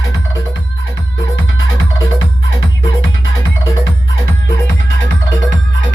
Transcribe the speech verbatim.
(no speech)